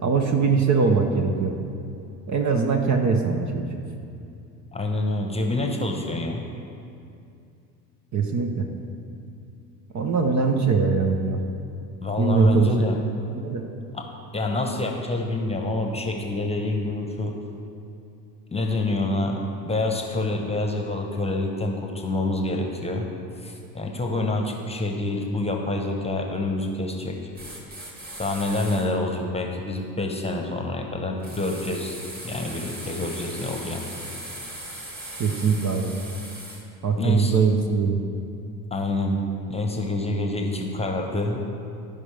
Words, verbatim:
Ama şu bilinçte de olmak gerekiyor. En azından kendi hesabına çalışıyorsun. Aynen öyle. Cebine çalışıyorsun ya. Kesinlikle. Onlar önemli şeyler yani. Vallahi bence de. Ya nasıl yapacağız bilmiyorum ama bir şekilde dediğim gibi şu ne deniyor ona, beyaz köle, beyaz yakalı kölelikten kurtulmamız gerekiyor. Yani çok önü açık bir şey değil. Bu yapay zeka önümüzü kesecek. Daha neler neler olacak, belki biz beş sene sonraya kadar göreceğiz. Yani birlikte göreceğiz ne olacak. Kesinlikle abi. Neyse. Aynen. Neyse gece gece içim karardı.